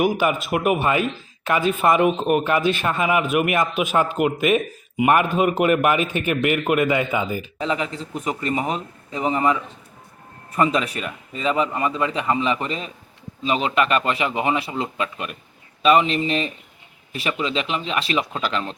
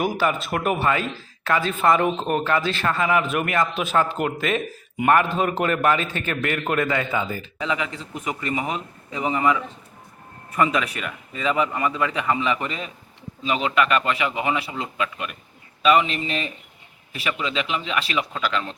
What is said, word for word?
এবং তার ছোট ভাই কাজী ফারুক ও কাজী শাহানার জমি আত্মসাৎ করতে মারধর করে বাড়ি থেকে বের করে দেয় তাদের। এলাকার কিছু কুচক্রী মহল এবং আমার সন্ত্রাসীরা এরা আবার আমাদের বাড়িতে হামলা করে নগদ টাকা পয়সা গহনা সব লুটপাট করে। তাও নিম্নে হিসাব করে দেখলাম যে আশি লক্ষ টাকার মতো।